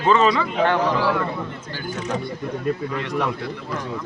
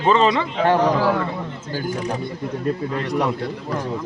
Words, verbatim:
बोरगाव ना.